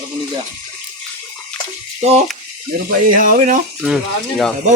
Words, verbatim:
Ito, meron pa ihawin, no? Mm.